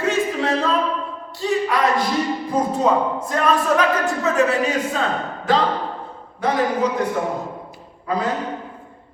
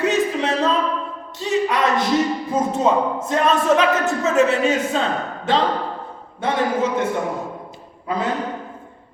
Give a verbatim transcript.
Christ maintenant qui agit pour toi. C'est en cela que tu peux devenir saint dans, dans le Nouveau Testament. Amen.